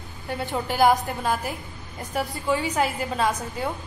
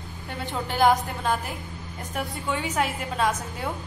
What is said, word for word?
फिर मैं छोटे लास्ते बनाते। इस तरह तुसीं कोई भी साइज़ दे बना सकते हो।